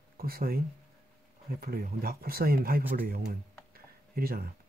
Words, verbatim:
코사인 하이퍼볼의 영. 근데 코사인 하이퍼볼의 영은 일이잖아요.